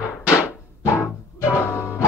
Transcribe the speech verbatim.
(no speech)